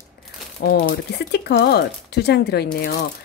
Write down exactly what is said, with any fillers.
어, 이렇게 스티커 두 장 들어있네요.